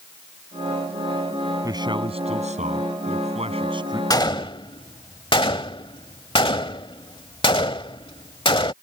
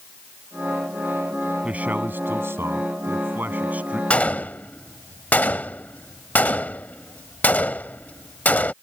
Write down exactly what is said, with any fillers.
The shell is still soft, the flesh extremely